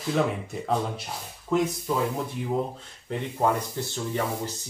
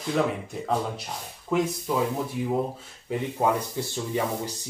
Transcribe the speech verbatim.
tranquillamente a lanciare. Questo è il motivo per il quale spesso vediamo questi